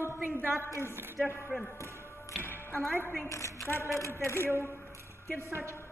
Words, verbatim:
Something that is different. And I think that little video gives such